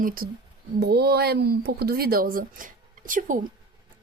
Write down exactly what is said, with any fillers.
muito boa, é um pouco duvidosa. Tipo,